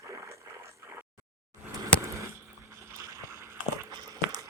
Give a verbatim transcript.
(no speech)